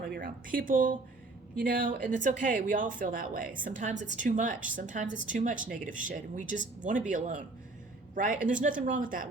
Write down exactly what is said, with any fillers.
want to be around people, you know, and it's okay. We all feel that way. Sometimes it's too much. Sometimes it's too much negative shit and we just want to be alone, right? And there's nothing wrong with that.